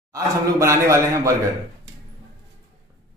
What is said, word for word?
आज हम लोग बनाने वाले हैं बर्गर।